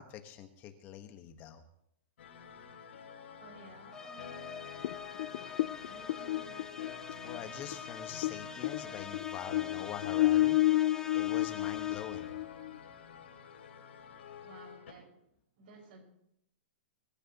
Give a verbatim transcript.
fiction kick lately, though. Oh yeah. Well, I just finished *Sapiens* by Yuval Noah Harari. It was mind blowing. Wow, that that's a